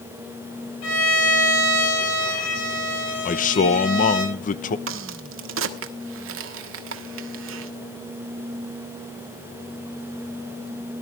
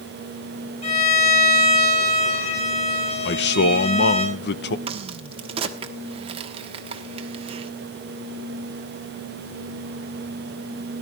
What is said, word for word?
I saw among the to-